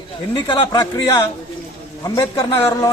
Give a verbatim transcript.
ఎన్నికల ప్రక్రియ అంబేద్కర్ నగర్లో